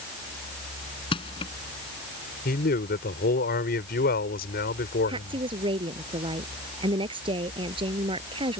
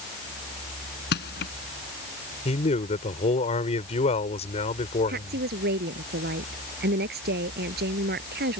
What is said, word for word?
He knew that the whole army of Buell was now before him. Patsy was radiant with delight, and the next day Aunt Jane remarked casually